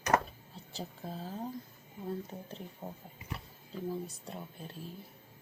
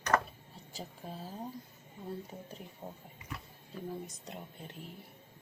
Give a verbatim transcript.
at saka one, two, three, four, five, limang strawberry.